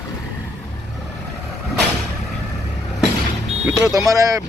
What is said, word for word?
મિત્રો તમારે